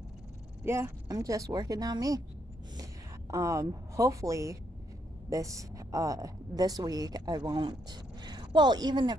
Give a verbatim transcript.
yeah, I'm just working on me. Um, hopefully this, uh, this week I won't, well, even if